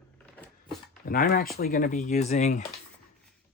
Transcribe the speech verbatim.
And I'm actually going to be using